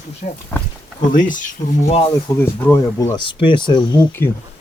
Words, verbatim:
Колись штурмували, коли зброя була списи, луки,